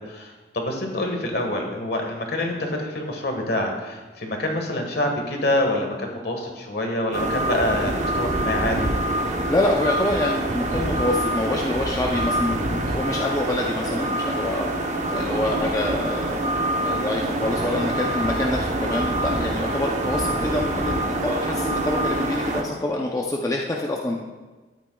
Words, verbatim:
طب بس أنت قُل لي في الأول، هو المكان اللي أنت فاتح فيه المشروع بتاعك، في مكان مثلًا شعبي كده والّا مكان متوسط شوية والّا مكان بقى مستوى اجتماعي عالي؟ لا، لأ، هو يعتبر يعني مكان متوسط، ما هواش اللي هو الشعبي مثلًا، هو مش قهوة بلدي مثلًا، مش قهوة اللي هو حاجة ضعيفة خالص، ولا المكان المكان نفسه كمان لأ، يعني يعتبر متوسط كده، ممكن آه، تحس الطبقة اللي بتيجي دي كده مثلًا الطبقة المتوسطة اللي هي اختفت أصلًا